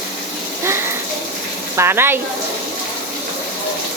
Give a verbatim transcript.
Panay.